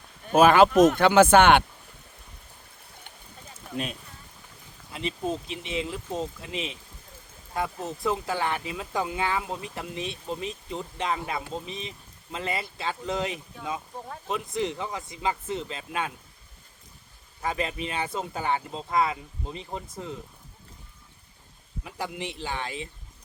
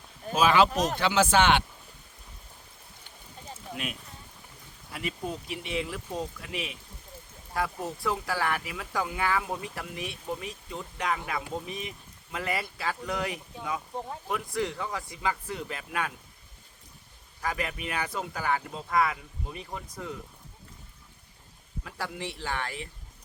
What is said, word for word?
เพราะว่าเขาปลูกธรรมชาตินี่อันนี้ปลูกกินเองหรือปลูกอันนี้ถ้าปลูกส่งตลาดนี่มันต้องงามบ่มีตำหนิบ่มีจุดด่างดำบ่มีแมลงกัดเลยเนาะคนซื้อเขาก็สิมักซื้อแบบนั้นถ้าแบบนี้นะส่งตลาดนี่บ่ผ่านบ่มีคนซื้อมันตำหนิหลาย